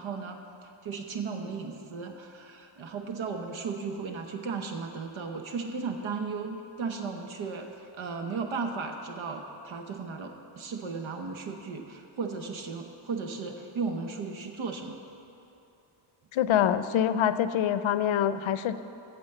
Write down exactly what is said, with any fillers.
然后呢，就是侵犯我们的隐私，然后不知道我们的数据会被拿去干什么等等，我确实非常担忧。但是呢，我们却呃没有办法知道他最后拿了是否有拿我们的数据，或者是使用，或者是用我们的数据去做什么。是的，所以的话，在这一方面还是